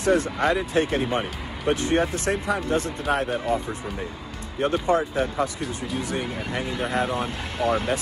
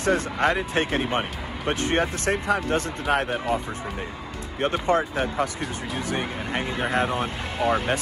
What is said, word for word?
Says, I didn't take any money, but she at the same time doesn't deny that offers were made. The other part that prosecutors are using and hanging their hat on are messages.